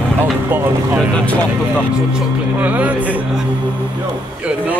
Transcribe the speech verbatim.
Oh, the bottom. The, the top of the chocolate. Oh,